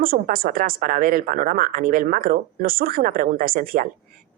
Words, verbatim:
damos un paso atrás para ver el panorama a nivel macro, nos surge una pregunta esencial.